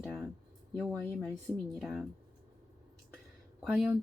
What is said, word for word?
여호와의 말씀이니라. 과연